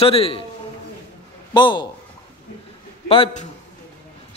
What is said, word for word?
three, four, five,